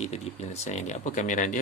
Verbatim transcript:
tadi penyelesaian dia. Apa kamiran dia?